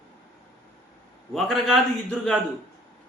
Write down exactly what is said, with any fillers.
ఒకరు కాదు, ఇద్దరు కాదు,